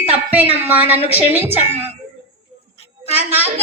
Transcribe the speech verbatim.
తప్పేనమ్మా, నన్ను క్షమించమ్మా.